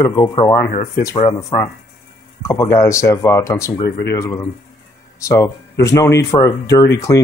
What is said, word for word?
Put a GoPro on here, it fits right on the front. A couple of guys have uh, done some great videos with them. So there's no need for a dirty, clean